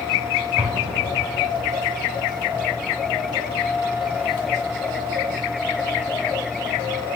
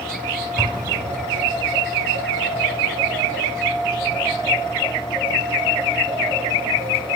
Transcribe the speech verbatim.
(no speech)